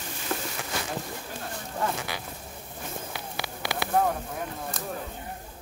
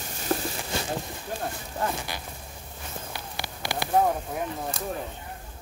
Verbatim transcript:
Ah. Ahora, ahora, pagando la basura.